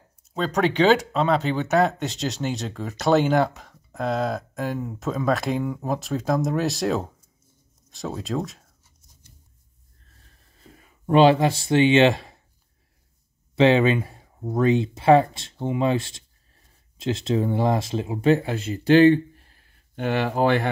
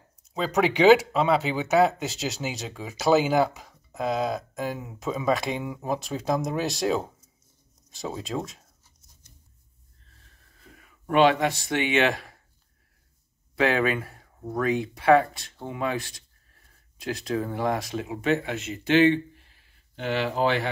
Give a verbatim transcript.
we're pretty good. I'm happy with that. This just needs a good clean up uh, and put them back in once we've done the rear seal. Sorted, George. Right, that's the uh, bearing repacked almost. Just doing the last little bit as you do. Uh, I have